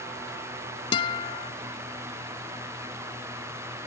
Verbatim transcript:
(no speech)